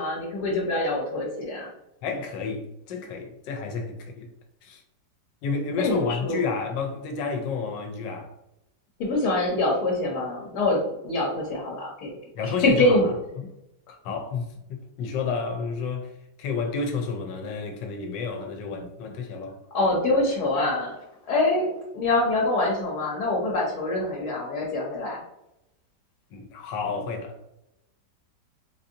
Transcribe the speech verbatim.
啊，你可不可以就不要咬我拖鞋啊？哎，可以，这可以，这还是很可以的。有没有有没有什么那你玩具啊？帮在家里跟我玩玩具啊？你不喜欢咬拖鞋吗？那我咬拖鞋好吧，给给 咬拖鞋就给你。好了。好，你说的，比如说可以玩丢球什么的，那可能你没有，那就玩玩拖鞋喽。哦，丢球啊！哎，你要你要跟我玩球吗？那我会把球扔很远啊，我要捡回来。嗯，好，会的。